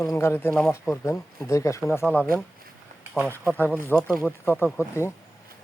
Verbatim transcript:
গাড়িতে নামাজ পড়বেন, দেখে শুনে চালাবেন। মানুষ কথায় বলতে যত গতি তত ক্ষতি।